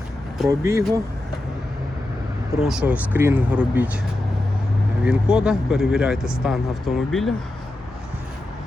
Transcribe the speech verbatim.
пробігу. Прошу скрін робіть він-кода, перевіряйте стан автомобіля.